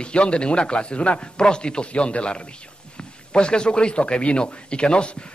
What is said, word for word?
religión de ninguna clase, es una prostitución de la religión. Pues Jesucristo que vino y que nos